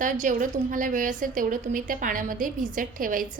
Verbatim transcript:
तर जेवढं तुम्हाला वेळ असेल तेवढं तुम्ही त्या पाण्यामध्ये भिजत ठेवायचं.